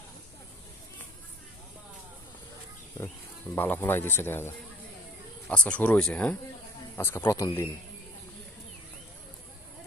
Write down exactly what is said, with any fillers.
বালা ফলাই দিচ্ছে দেখা যায়। আজকে শুরু হয়েছে, হ্যাঁ আজকে প্রথম দিন।